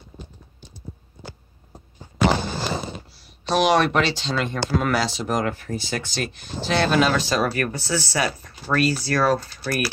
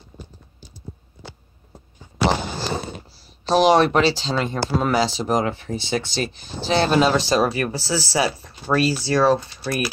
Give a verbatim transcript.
Hello everybody, it's Henry here from a Master Builder three sixty. Today I have another set review. This is set three oh three